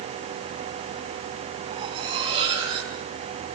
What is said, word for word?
(no speech)